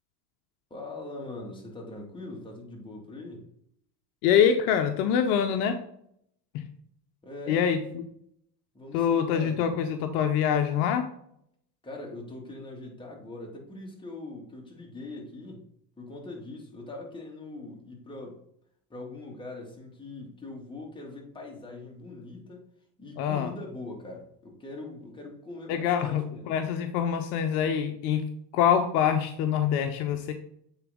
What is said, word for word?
Fala, mano. Você tá tranquilo? Tá tudo de boa por aí? E aí, cara, estamos levando, né? E É, aí, vamos tu, sim, tu ajeitou a cara. coisa da tua viagem lá? Cara, eu tô querendo ajeitar agora. Até por isso que eu, que eu te liguei aqui, por conta disso. Eu tava querendo ir pra, pra algum lugar assim que, que eu vou, quero ver paisagem bonita e comida Ah, boa, cara. Eu quero, eu quero comer bastante legal. Com mesmo. essas informações aí, em qual parte do Nordeste você